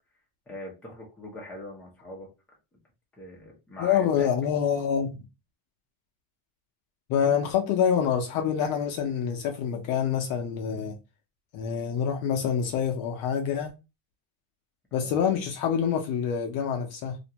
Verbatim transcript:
آه، بتخرج خروجة حلوة مع أصحابك، بت... مع اه عيلتك. يعني بنخطط دايما مع أصحابي إن إحنا مثلا نسافر مكان مثلا، آه، نروح مثلا نصيف أو حاجة. بس بقى مش أصحابي اللي هما في الجامعة نفسها.